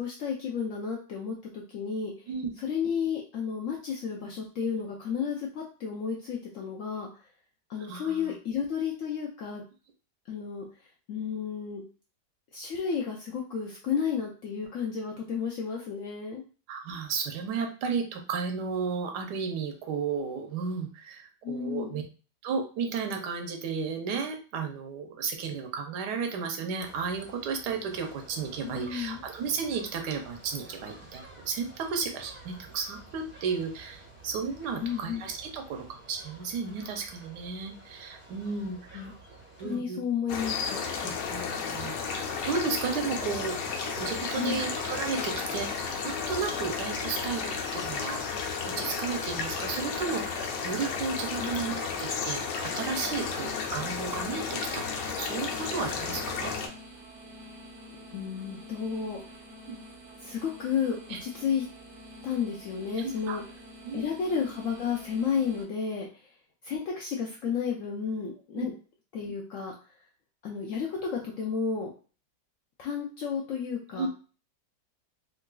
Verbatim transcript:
こうしたい気分だなって思った時に、うん。それにあの、マッチする場所っていうのが必ずパッて思いついてたのが、あの、そういうああ。彩りというか、あの、うーん、種類がすごく少ないなっていう感じはとてもしますね。ああ、それもやっぱり都会のある意味こう、うん、こう、メうん。ットみたいな感じでね、あの、世間では考えられてますよね。ああいうことをしたい時はこっちに行けうばいい。ん。あの店に行きたければあっちに行けばいいみたいな、こう選択肢がひね、たくさんあるっていう、そういうのは都会うんうん。らしいところかもしれませんね、確かにね。うん。いや、ほんとうんうん。にそう思います。どうですか、でもこう、地元にうん。戻られてきて、なんとなくライフスタイルっていうのが落ち着かれていますか？それとも、よりこう時間が流っていって、新しいこう願望が見えてきたとか、そういうことはありますか？うーんと、ん、すごく落ちえ。着いたんですよね。その、うん。選べる幅が狭いので、選択肢が少ない分、なんていうか、あの、やることがとても単調といううん。か